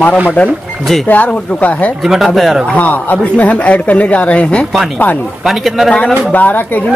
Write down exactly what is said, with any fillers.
हमारा मटन जी तैयार हो चुका है जी। मटन तैयार हो, हाँ। अब इसमें हम ऐड करने जा रहे हैं पानी। पानी पानी कितना रहेगा? बारह के जी